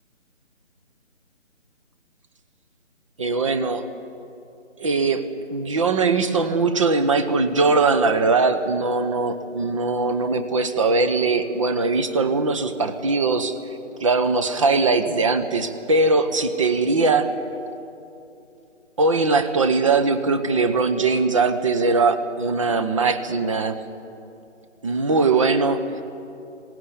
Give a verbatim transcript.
Y bueno, eh, yo no he visto mucho de Michael Jordan, la verdad, no, no, no, no me he puesto a verle. Bueno, he visto algunos de sus partidos, claro, unos highlights de antes, pero si te diría, hoy en la actualidad yo creo que LeBron James antes era una máquina, muy bueno.